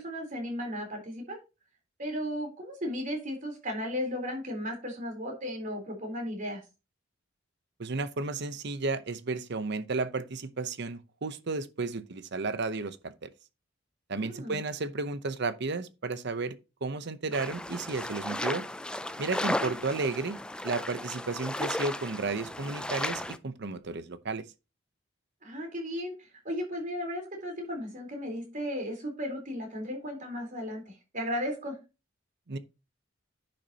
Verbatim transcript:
personas se animan a participar. Pero, ¿cómo se mide si estos canales logran que más personas voten o propongan ideas? Pues una forma sencilla es ver si aumenta la participación justo después de utilizar la radio y los carteles. También se Mm, pueden hacer preguntas rápidas para saber cómo se enteraron y si eso los motivó. Mira que en Porto Alegre la participación creció con radios comunitarias y con promotores locales. ah, qué bien. Oye, pues mira, la verdad es que toda esta información que me diste es súper útil, la tendré en cuenta más adelante. Te agradezco. Ni-